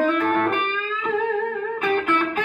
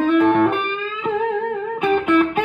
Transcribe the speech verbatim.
(no speech)